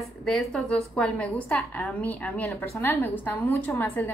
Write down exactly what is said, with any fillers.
De estos dos, ¿cuál me gusta? A mí, a mí en lo personal me gusta mucho más el de